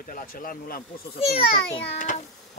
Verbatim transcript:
Uite, la celălalt nu l-am pus, o să pun în carton.